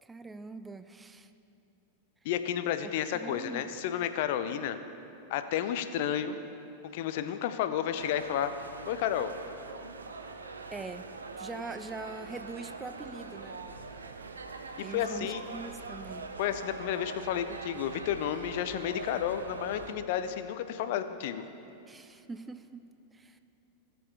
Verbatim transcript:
Caramba. E aqui no Brasil tem essa coisa, né? Se seu nome é Carolina, até um estranho com quem você nunca falou vai chegar e falar: Oi, Carol. É, já, já reduz pro apelido, né? E Tem foi os nomes assim, comuns também. foi assim da primeira vez que eu falei contigo. Eu vi teu nome e já chamei de Carol na maior intimidade sem nunca ter falado contigo.